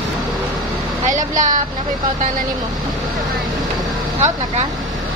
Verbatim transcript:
I love love. Nakoy pauta na nimo. Out na ka?